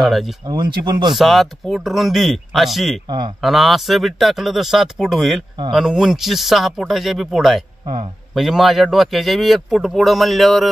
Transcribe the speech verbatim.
झाडाची उंची पण सात फूट रुंदी अशी आणि असं बी टाकलं तर सात फूट होईल आणि उंची सहा फुटाच्या बी पुढं आहे. म्हणजे माझ्या डोक्याच्या बी एक फूट पुढं म्हणल्यावर